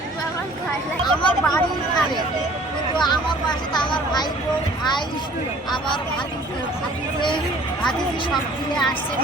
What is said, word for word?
আমার বাড়ি এখানে, কিন্তু আমার পাশে তো আমার ভাই বউ ভাই আবার ভাতিজে ভাতিজি সব দিনে আসছে।